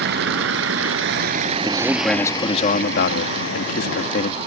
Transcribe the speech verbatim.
The whole branch put his arm about her, and kissed her faded